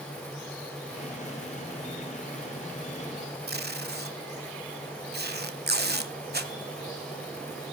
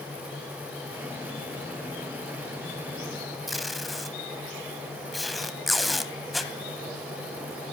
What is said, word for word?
(no speech)